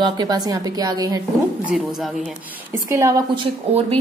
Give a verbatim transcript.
तो आपके पास यहाँ पे क्या आ गई है, टू जीरोस आ गई हैं। इसके अलावा कुछ एक और भी